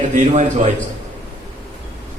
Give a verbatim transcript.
തീരുമാനിച്ചു വായിച്ചു.